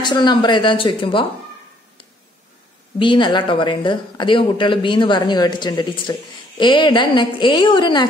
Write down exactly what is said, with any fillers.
Natural number ഏതാന്ന് ചോദിക്കുമ്പോൾ B എന്നല്ല കേട്ടോ പറയുന്നത്. അധികം കുട്ടികൾ ബി എന്ന് പറഞ്ഞു കേട്ടിട്ടുണ്ട് ടീച്ചർ. എയുടെ എ ഒരു